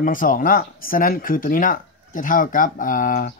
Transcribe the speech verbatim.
กำลังสองเนาะฉะนั้นคือตัวนี้เนาะจะเท่ากับอ่า